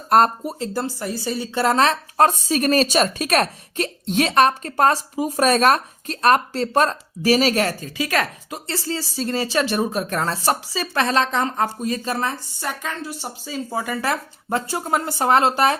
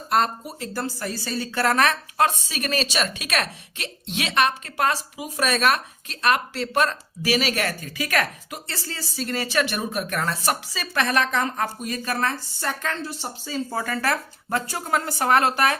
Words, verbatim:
आपको एकदम सही सही लिख कर आना है। और सिग्नेचर, ठीक है, कि ये आपके पास प्रूफ रहेगा कि आप पेपर देने गए थे, ठीक है, तो इसलिए सिग्नेचर जरूर करके आना है। सबसे पहला काम आपको ये करना है। सेकंड जो सबसे इंपॉर्टेंट है, बच्चों के मन में सवाल होता है